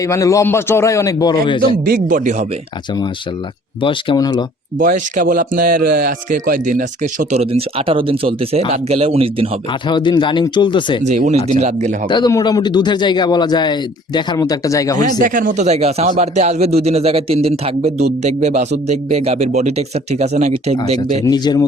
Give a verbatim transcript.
মানে লম্বা চওড়াই অনেক বড় হয়ে যায়, একদম বিগ বডি হবে। আচ্ছা মাশাআল্লাহ। বয়স কেমন হলো? বয়স কেবল আপনার আজকে কয়দিন, আজকে সতেরো দিন আঠারো দিন চলতেছে, রাত গেলে উনিশ দিন হবে। আঠারো দিন রানিং চলতেছে, জি উনিশ দিন রাত গেলে হবে। তাহলে তো মোটামুটি দুধের জায়গা বলা যায়, দেখার মতো একটা জায়গা হয়েছে। হ্যাঁ দেখার মতো জায়গা আছে। আমার বাড়িতে আসবে দুই দিনের জায়গায় তিন দিন থাকবে, দুধ দেখবে, বাছুর দেখবে, গাভীর বডি টেক্সচার ঠিক আছে নাকি ঠিক দেখবে, নিজের